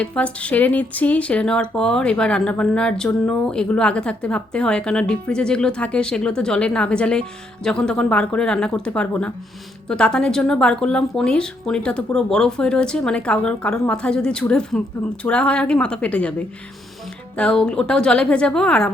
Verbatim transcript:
Breakfast সেরে নিচ্ছি। সেরে নেওয়ার পর এবার রান্নাবান্নার জন্য এগুলো আগে থাকতে ভাবতে হয়, কারণ ডিপ ফ্রিজে যেগুলো থাকে সেগুলো তো জলে না ভেজালে যখন তখন বার করে রান্না করতে পারবো না। তো তাতানের জন্য বার করলাম পনির। পনিরটা তো পুরো বরফ হয়ে রয়েছে, মানে কারোর কারোর মাথায় যদি ছুঁড়ে ছোড়া হয় আর কি মাথা ফেটে যাবে। তা ওটাও জলে ভেজাবো। আর